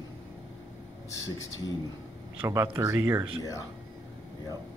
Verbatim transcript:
sixteen. So about thirty years. Yeah. Yeah.